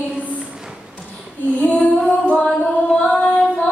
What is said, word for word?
You want